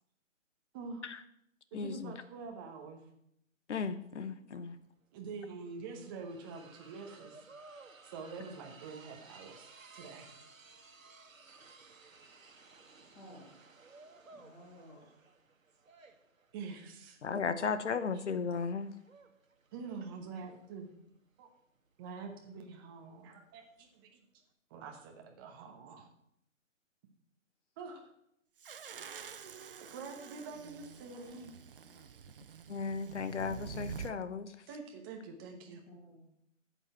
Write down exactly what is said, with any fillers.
Oh, it's about twelve hours. Mm, mm, mm. And then yesterday we traveled to Memphis, so that was like three and a half hours today. Oh. Oh. Yes. I got y'all traveling season on. Yeah, I'm glad to, glad to be home. Well, I still gotta go home. Oh. Glad to be back in the city. And thank God for safe travels. Thank you, thank you, thank you.